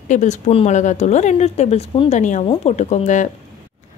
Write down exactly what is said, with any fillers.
Table spoon மிளகாத்தூளும் ரெண்டு table spoon தனியாவும் போட்டுக்கோங்க.